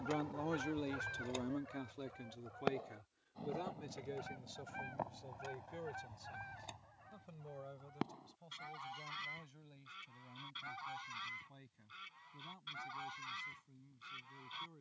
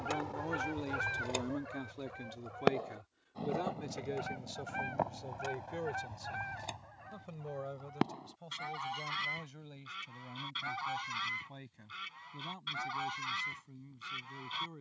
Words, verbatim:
grant was released to the Roman Catholic and to the Quaker without mitigating the sufferings of the Puritan sect. It happened, moreover, that it was possible to grant large relief to the Roman Catholic and to the Quaker without mitigating the sufferings of the Puritan